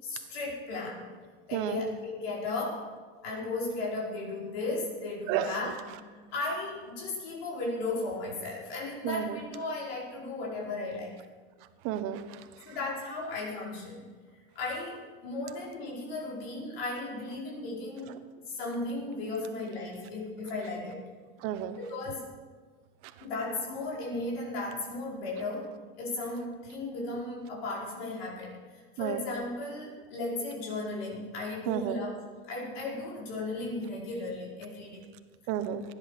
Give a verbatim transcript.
strict plan. Like mm. they, they get up, and post get up, they do this, they do that. I just keep a window for myself, and in that mm. window, I like to do whatever I like. Mm-hmm. So that's how I function. I, more than making a routine, I believe in making something way of my life if, if I like it. Mm-hmm. Because that's more innate and that's more better if something become a part of my habit. For mm-hmm. example, let's say journaling. I do mm-hmm. love, I, I do journaling regularly every day. Mm-hmm.